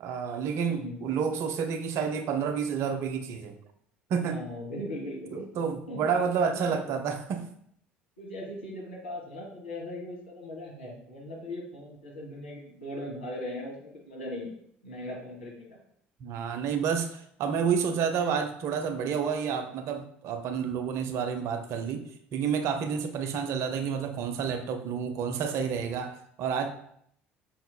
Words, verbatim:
आ, लेकिन लोग सोचते थे कि शायद ये पंद्रह बीस हजार रुपए की चीज है। हाँ बिल्कुल तो, तो बिल्कुल। बड़ा मतलब अच्छा लगता था। कुछ ऐसी चीज अपने पास है ना तो जो है ना ये उसका तो मजा है, वरना तो ये फोन जैसे दुनिया की दौड़ में भाग रहे हैं उसमें कुछ मजा नहीं है महंगा फोन खरीदने का। हाँ नहीं बस, अब मैं वही सोच रहा था आज थोड़ा सा बढ़िया हुआ ये आप मतलब अपन लोगों ने इस बारे में बात कर ली, क्योंकि मैं काफी दिन से परेशान चल रहा था कि मतलब कौन सा लैपटॉप लूँ कौन सा सही रहेगा। और आज